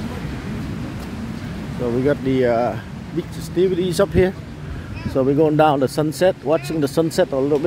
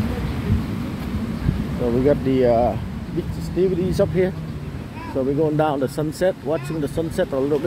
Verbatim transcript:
So we got the uh, beach activities up here. So we're going down the sunset, watching the sunset a little bit.